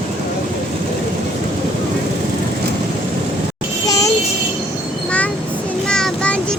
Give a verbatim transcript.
friends మా cinema అబ్బాయి